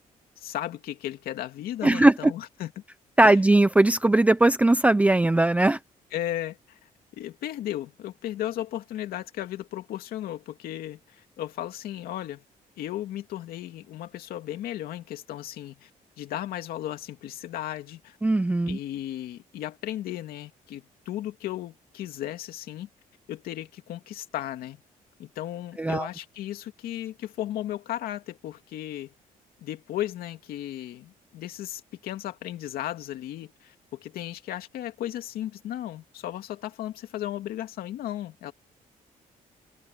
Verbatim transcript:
sabe o que que ele quer da vida, né, então Tadinho, foi descobrir depois que não sabia ainda, né. É, e perdeu, eu perdeu as oportunidades que a vida proporcionou, porque eu falo assim: "Olha, eu me tornei uma pessoa bem melhor em questão, assim, de dar mais valor à simplicidade, Uhum. e e aprender, né, que tudo que eu quisesse, assim, eu teria que conquistar, né". Então, eu Legal. acho que isso que que formou meu caráter, porque depois, né, que desses pequenos aprendizados ali, porque tem gente que acha que é coisa simples, não, sua avó só tá falando pra você fazer uma obrigação, e não, ela